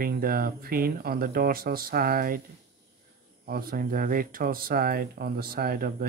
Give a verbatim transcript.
the fin on the dorsal side, also in the rectal side, on the side of the